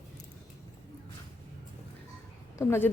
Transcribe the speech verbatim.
তোমরা যদি